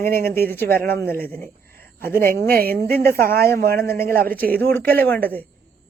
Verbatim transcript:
എങ്ങനെയെങ്കിലും തിരിച്ചു വരണം എന്നുള്ളതിന്. അതിനെങ്ങനെ എന്തിന്റെ സഹായം വേണമെന്നുണ്ടെങ്കിൽ അവർ ചെയ്തു കൊടുക്കല്ലേ വേണ്ടത്.